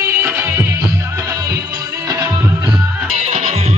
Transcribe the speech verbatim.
(no speech)